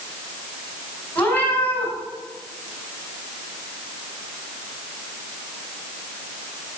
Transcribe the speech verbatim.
(no speech)